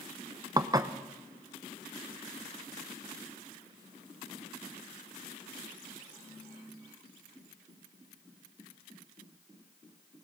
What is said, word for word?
(no speech)